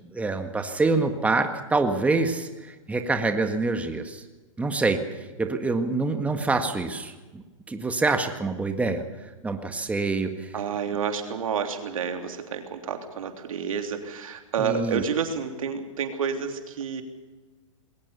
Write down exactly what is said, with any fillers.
É, um passeio no parque talvez recarregue as energias. Não sei, eu, eu não, não faço isso. Que você acha que é uma boa ideia? Dar um passeio? Ah, eu acho que é uma ótima ideia você estar em contato com a natureza. Hã, eu digo Isso. assim, tem tem coisas que